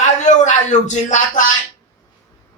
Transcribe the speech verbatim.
राजीव राजीव चिल्लाता है।